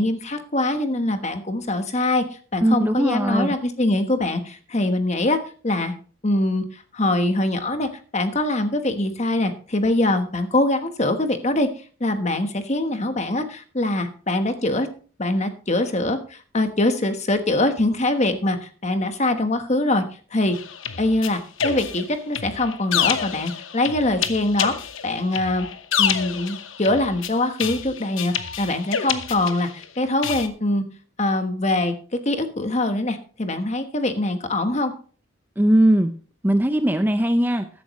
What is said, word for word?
Nghiêm khắc quá cho nên là bạn cũng sợ sai, bạn Ừm, không có đúng dám nói rồi. ra cái suy nghĩ của bạn. Thì mình nghĩ á là, ừm, hồi hồi nhỏ nè, bạn có làm cái việc gì sai nè, thì bây giờ bạn cố gắng sửa cái việc đó đi, là bạn sẽ khiến não bạn á là bạn đã chữa bạn đã chữa sửa ờ, chữa sửa sửa chữa những cái việc mà bạn đã sai trong quá khứ rồi. Thì y như là cái việc chỉ trích nó sẽ không còn nữa và bạn lấy cái lời khen đó, bạn, ờ, ừm, chữa lành cái quá khứ trước đây nữa, là bạn sẽ không còn là cái thói quen, ừm, ờ, về cái ký ức tuổi thơ nữa nè. Thì bạn thấy cái việc này có ổn hông? Ừm, mình thấy cái mẹo này hay nha.